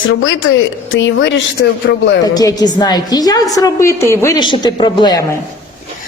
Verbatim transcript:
Зробити та і вирішити проблеми. Так як і знають, і як зробити, і вирішити проблеми.